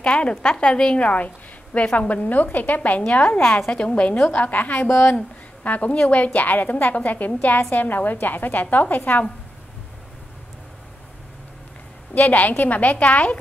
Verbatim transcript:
Cá được tách ra riêng rồi. Về phần bình nước thì các bạn nhớ là sẽ chuẩn bị nước ở cả hai bên, à, cũng như queo chạy là chúng ta cũng sẽ kiểm tra xem là queo chạy có chạy tốt hay không. Giai đoạn khi mà bé cái